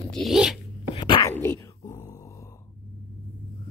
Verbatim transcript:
Panni.